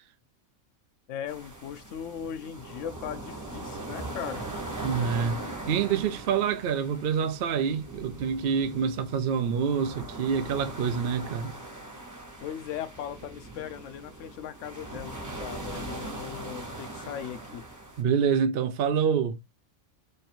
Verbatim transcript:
É um custo hoje em dia tá difícil, né, cara? É. Hein, deixa eu te falar, cara, eu vou precisar sair. Eu tenho que começar a fazer o almoço aqui, aquela coisa, né, cara? Pois é, a Paula tá me esperando ali na frente da casa dela. Então, eu vou ter que sair aqui. Beleza, então, falou.